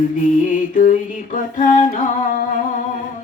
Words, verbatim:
দিয়ে তৈরি কথা নয়।